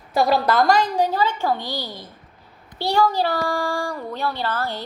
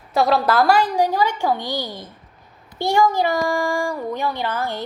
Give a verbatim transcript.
자, 그럼 남아있는 혈액형이 B형이랑 O형이랑 A